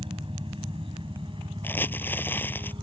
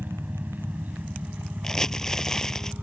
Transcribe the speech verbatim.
(no speech)